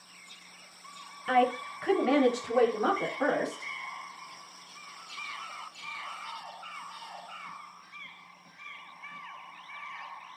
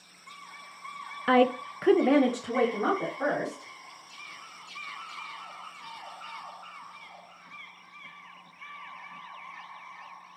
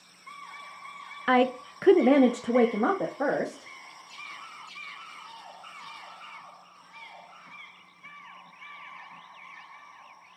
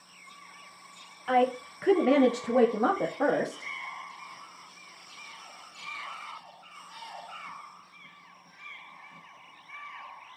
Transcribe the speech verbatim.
I couldn't manage to wake him up at first.